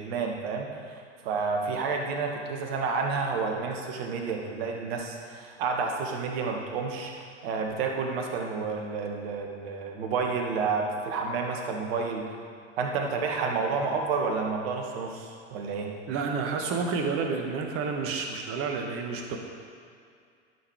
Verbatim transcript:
ادمان، فاهم؟ ففي حاجه جديده انا كنت لسه سامع عنها، هو ادمان السوشيال ميديا. بتلاقي الناس قاعده على السوشيال ميديا ما بتقومش، آه، بتاكل ماسكه الم- ال- ال- الموبايل، آه، في الحمام ماسكه الموبايل. انت متابعها الموضوع مأفور ولا الموضوع نص نص ولا ايه؟ لا انا حاسه ممكن يبقى قلب ادمان فعلا، مش مش دلع، لان هي مش